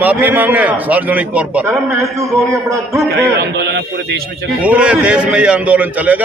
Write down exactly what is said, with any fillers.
माफी मांगे सार्वजनिक तौर पर महसूस हो रही है, बड़ा दुख है। आंदोलन पूरे देश में पूरे देश में ये आंदोलन चलेगा।